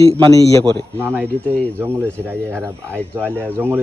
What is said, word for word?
মানে ইয়ে করে না না এদিকে জঙ্গলে ছিল আইলে জঙ্গলে